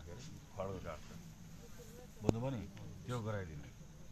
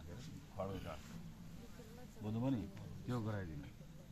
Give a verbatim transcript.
फलो लाग्छ बुझ्नु पनि त्यो गराइदिनु।